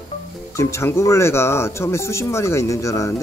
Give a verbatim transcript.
지금 장구벌레가 처음에 수십 마리가 있는 줄 알았는데